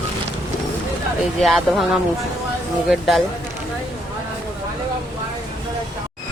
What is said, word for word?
এই যে আধ ভাঙা মুগ মুগের ডাল।